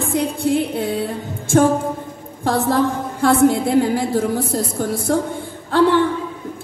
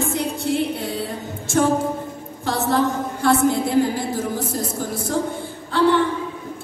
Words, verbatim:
Maalesef ki e, çok fazla hazmedememe durumu söz konusu. Ama